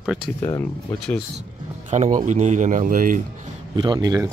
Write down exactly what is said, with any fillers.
Pretty thin, which is kind of what we need in L A. We don't need anything